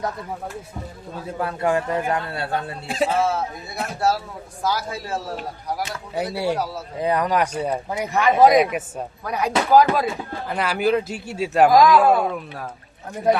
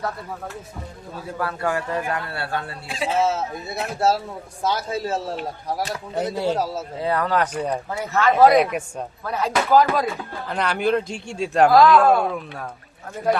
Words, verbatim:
তুমি যে পান খাও এটা জানে না জানেন নি এই জায়গা আমি দাঁড়ানো চা খাইলে আল্লাহ আল্লাহ খানাটা কোন জায়গায় আল্লাহ জানে এই এখন আছে আর মানে খাওয়ার পরে মানে আইজি কর পরে না আমি ওরে ঠিকই দিতাম আমি আবার ওরম না আমি